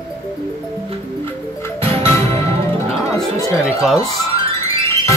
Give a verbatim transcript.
Oh, this one's going to be close.